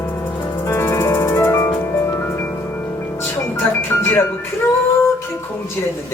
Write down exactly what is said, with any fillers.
청탁 금지라고 그렇게 공지했는데